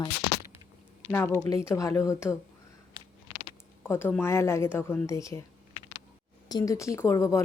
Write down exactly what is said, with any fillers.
না বকলেই তো ভালো হতো, কত মায়া লাগে তখন দেখে। কিন্তু কি করব বল,